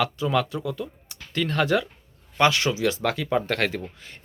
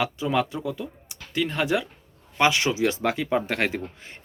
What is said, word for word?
মাত্র মাত্র কত তিন হাজার পাঁচশো ভিউয়ার্স। বাকি পার্ট দেখাই দেবো।